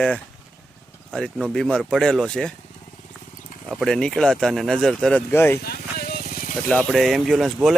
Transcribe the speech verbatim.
આ રીતનો બીમાર પડેલો છે. આપણે નીકળ્યા હતા અને નજર તરત ગઈ એટલે આપણે એમ્બ્યુલન્સ બોલાવી.